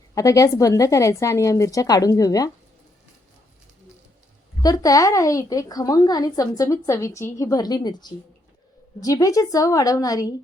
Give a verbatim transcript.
आता गॅस बंद करायचा आणि या मिरच्या काढून घेऊया. तर तयार आहे इथे खमंग आणि चमचमीत चवीची ही भरली मिरची. जिभेची चव वाढवणारी